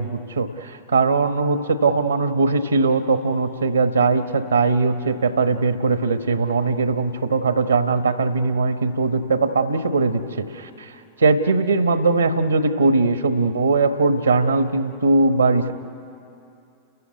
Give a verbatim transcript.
বুঝছো, কারণ হচ্ছে তখন মানুষ বসেছিল, তখন হচ্ছে গিয়া যা ইচ্ছা তাই হচ্ছে পেপারে বের করে ফেলেছে, এবং অনেক এরকম ছোটোখাটো জার্নাল টাকার বিনিময়ে কিন্তু ওদের পেপার পাবলিশও করে দিচ্ছে। চ্যাট জিপিটির মাধ্যমে এখন যদি করি এসব লো এফোর্ট জার্নাল কিন্তু বা